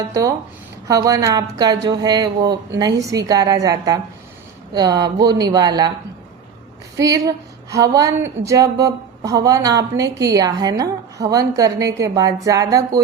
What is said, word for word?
तो हवन आपका जो है वो नहीं स्वीकारा जाता, वो निवाला। फिर हवन, जब हवन आपने किया है ना, हवन करने के बाद ज्यादा कोई